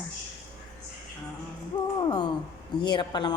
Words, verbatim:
Oh, ang hirap pala